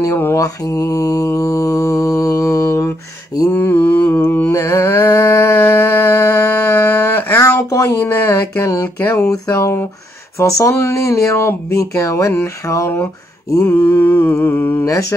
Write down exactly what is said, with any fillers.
الرحيم إنا أعطيناك الكوثر فصل لربك وانحر إن